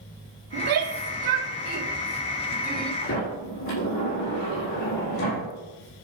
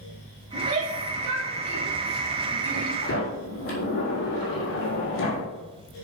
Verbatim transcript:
(no speech)